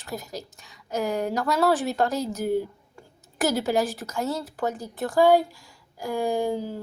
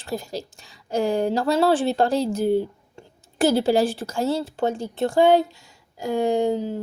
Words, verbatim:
préférés. Euh, normalement, je vais parler de que de pelagite ukrainienne, poils d'écureuil, euh,